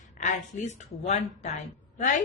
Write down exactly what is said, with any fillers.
at least one time, right?